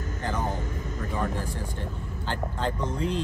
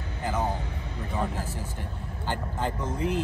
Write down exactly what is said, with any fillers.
at all regarding okay. this incident. I, I believe